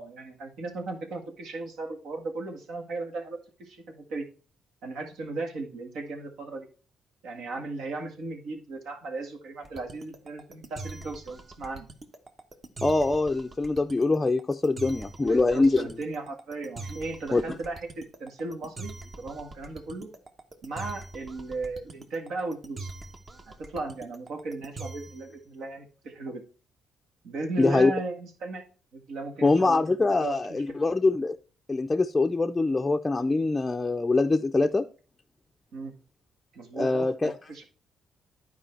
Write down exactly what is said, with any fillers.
يعني ح في ناس مثلًا بتكره تركي الشيخ بسبب الحوار ده كله، بس أنا الحاجة الوحيدة اللي حبيتها في تركي الشيخ الحتة دي، يعني حتة إنه داخل الإنتاج جامد الفترة دي، يعني عامل هيعمل فيلم جديد بتاع أحمد عز وكريم عبد العزيز، الفيلم بتاع سيد الدوسي لو تسمع عنه. اه اه الفيلم ده بيقولوا هيكسر الدنيا، بيقولوا هيكسر هينزل الدنيا حرفيا، عشان ايه انت و- دخلت بقى حته التمثيل المصري الدراما والكلام ده كله مع ال- الانتاج بقى والفلوس، هتطلع يعني انا متوقع انها هتطلع باذن الله باذن الله يعني كتير حلو جدا باذن دي حقيقة. الله، نستناه باذن الله ممكن وهم يطلع على فكرة مفيش ال- مشكله. برضو ال- الإنتاج السعودي برضو اللي هو كان عاملين آه، ولاد رزق ثلاثة امم مظبوط اه اه كان فشخ.